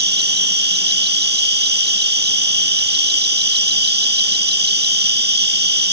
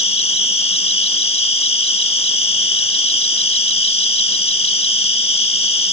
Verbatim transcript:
(no speech)